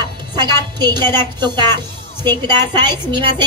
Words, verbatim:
下がっていただくとかしてください。すみません。